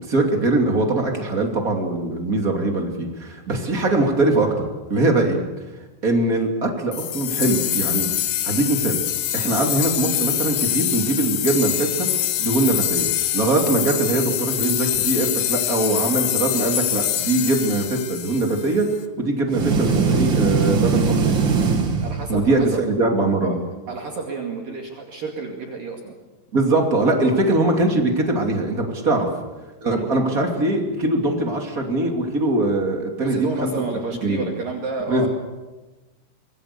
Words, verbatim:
سيبك غير ان هو طبعا اكل حلال طبعا، والميزه الرهيبه اللي فيه، بس في حاجه مختلفه اكتر اللي هي بقى ايه؟ ان الاكل اصلا حلو. يعني هديك مثال، احنا قعدنا هنا في مصر مثلا كتير بنجيب الجبنه الفاتحه دهون نباتيه، لغايه ما جت اللي هي دكتوره شريف زكي دي قالت لك لا، وعمل شباب قال لك لا، دي جبنه فاتحه دهون نباتيه، ودي جبنه فاتحه لبن اصلي، على حسب ودي على حسب هتسال اربع مرات. اه على حسب هي الموديل ايه، الشركه اللي بتجيبها ايه اصلا. بالظبط. اه لا، الفكره ان هو ما كانش بيتكتب عليها، انت ما كنتش تعرف. انا انا ما كنتش عارف ليه كيلو الدومتي ب عشرة جنيه وكيلو آه، التاني دي ب زيتون مثلا ولا خمسة وتلاتين بشكيري ولا جنيه الكلام ده. اه